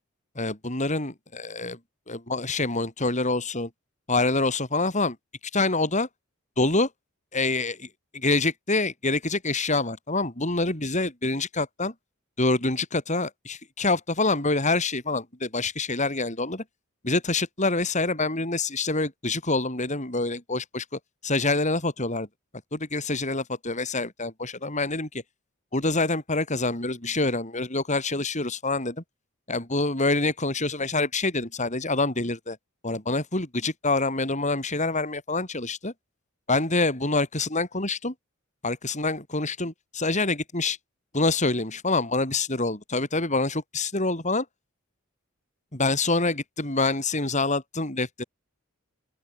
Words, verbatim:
E, bunların e, e, ma- şey monitörler olsun, fareler olsun falan falan. İki tane oda dolu e, gelecekte gerekecek eşya var. Tamam mı? Bunları bize birinci kattan dördüncü kata iki, iki hafta falan böyle her şey falan bir de başka şeyler geldi onları. Bize taşıttılar vesaire. Ben birinde si- işte böyle gıcık oldum dedim böyle boş boş ko- stajyerlere laf atıyorlardı. Bak durduk yere stajyere laf atıyor vesaire bir tane boş adam. Ben dedim ki burada zaten para kazanmıyoruz, bir şey öğrenmiyoruz. Bir de o kadar çalışıyoruz falan dedim. Yani bu böyle niye konuşuyorsun vesaire bir şey dedim sadece. Adam delirdi. Bu arada bana full gıcık davranmaya, durmadan bir şeyler vermeye falan çalıştı. Ben de bunun arkasından konuştum. Arkasından konuştum. Stajyer de gitmiş buna söylemiş falan. Bana bir sinir oldu. Tabii tabii bana çok bir sinir oldu falan. Ben sonra gittim mühendise imzalattım defteri.